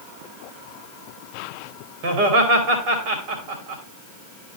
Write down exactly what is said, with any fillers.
(no speech)